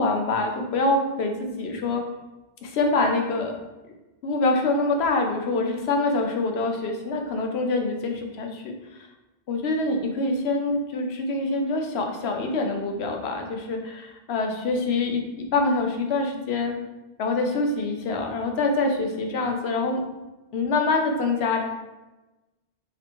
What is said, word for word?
玩吧，就不要给自己说先把那个目标设得那么大，比如说我这三个小时我都要学习，那可能中间你就坚持不下去。我觉得你你可以先就制定一些比较小小一点的目标吧，就是呃学习一一半个小时一段时间，然后再休息一下，然后再再学习这样子，然后嗯慢慢的增加